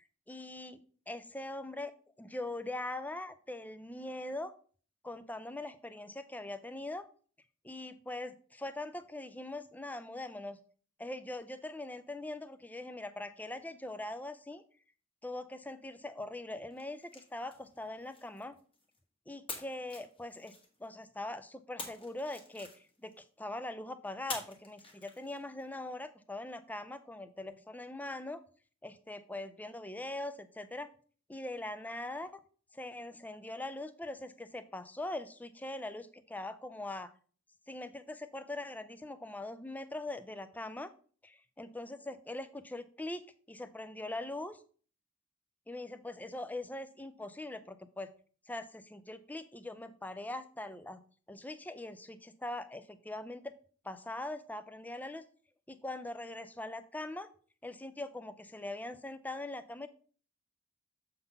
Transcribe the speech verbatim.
Y ese hombre lloraba del miedo contándome la experiencia que había tenido y pues fue tanto que dijimos, nada, mudémonos. Eh, yo, yo terminé entendiendo porque yo dije, mira, para que él haya llorado así, tuvo que sentirse horrible. Él me dice que estaba acostado en la cama y que pues es- o sea, estaba súper seguro de que, de que estaba la luz apagada, porque me dice que ya tenía más de una hora acostado en la cama con el teléfono en mano, este, pues viendo videos, etcétera, y de la nada se encendió la luz, pero si es que se pasó el switch de la luz que quedaba como a, sin mentirte, ese cuarto era grandísimo, como a dos metros de, de la cama. Entonces es- él escuchó el clic y se prendió la luz y me dice, pues eso, eso es imposible porque pues, o sea, se sintió el clic y yo me paré hasta el, a- el switch y el switch estaba efectivamente pasado, estaba prendida la luz y cuando regresó a la cama, él sintió como que se le habían sentado en la cama